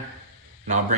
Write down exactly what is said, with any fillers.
and I'll bring